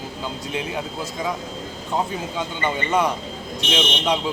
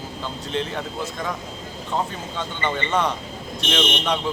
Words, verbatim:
ನಮ್ಮ ಜಿಲ್ಲೆಯಲ್ಲಿ. ಅದಕ್ಕೋಸ್ಕರ ಕಾಫಿ ಮುಖಾಂತರ ನಾವೆಲ್ಲ ಜಿಲ್ಲೆಯವರು ಒಂದಾಗಬೇಕು.